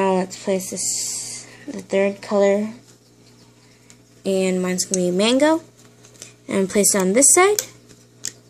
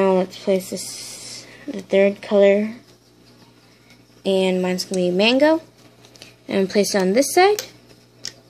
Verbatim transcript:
Now let's place this, the third color, and mine's going to be mango. And place it on this side.